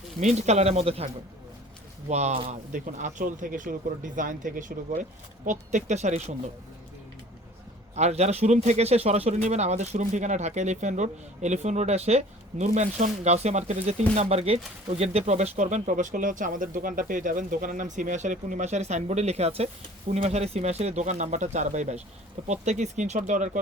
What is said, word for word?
Mint কালারের মধ্যে থাকবে। ওয়াও, দেখুন আঁচল থেকে শুরু করে ডিজাইন থেকে শুরু করে প্রত্যেকটা শাড়ি সুন্দর। আর যারা শোরুম থেকে এসে সরাসরি নেবেন, আমাদের শোরুম ঠিকানা Dhaka elephant road. Elephant road এসে নূর ম্যানশন গাউসিয়া মার্কেটের যে তিন নাম্বার গেট, ওই গেট দিয়ে প্রবেশ করবেন। প্রবেশ করলে হচ্ছে আমাদের দোকানটা পেয়ে যাবেন। দোকানের নাম সিমিয়া শাড়ি পূর্ণিমা শাড়ি, সাইনবোর্ডে লেখা আছে পূর্ণিমা শাড়ি সিমিয়া শাড়ি, দোকান নাম্বারটা চার বাই বাইশ। তো প্রত্যেকে স্ক্রিনশট দিয়ে অর্ডার